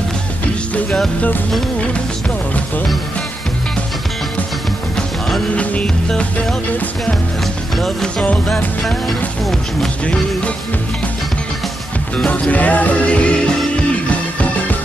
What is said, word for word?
We still got the moon and stars above. Underneath the velvet skies, love is all that matters. Won't you stay with me? Don't you ever leave.